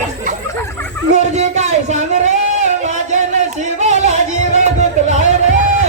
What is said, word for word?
गुरुजी काय सांग रे माझ्या नशिबाला जीव गुतलाय रे.